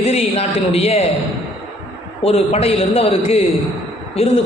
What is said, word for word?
எதிரி நாட்டினுடைய ஒரு படையிலிருந்து அவருக்கு விருந்து